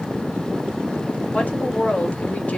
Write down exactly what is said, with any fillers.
What in the world can we do?